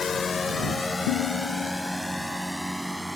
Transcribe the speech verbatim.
(no speech)